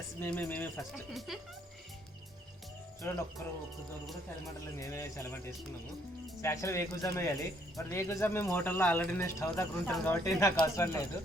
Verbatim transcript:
మేమే మేమే ఫస్ట్ చూడండి. ఒక్కరు ఒక్కరు కూడా చలిమంటలో మేమే చలిమంట వేసుకున్నాము. యాక్చువల్గా వేకుజామ్ వేయాలి, బట్ వేకుజామ్ మేము హోటల్లో ఆల్రెడీ నేను స్టవ్ దగ్గర ఉంటాను కాబట్టి నాకు అవసరం లేదు.